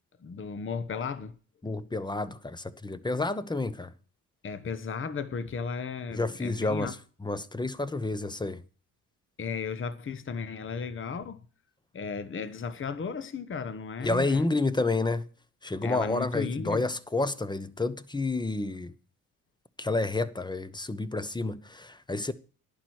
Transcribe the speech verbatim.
do Morro Pelado. Morro Pelado, cara. Essa trilha é pesada também, cara. É pesada porque ela é, Já é fiz já bem. umas, umas três, quatro vezes essa aí. É, eu já fiz também, ela é legal. É, é desafiador, assim, cara, não E ela é é. íngreme também, né? Chega uma Ela é hora, muito velho, que dói íngreme. as costas, velho, de tanto que, que ela é reta, velho, de subir pra cima. Aí você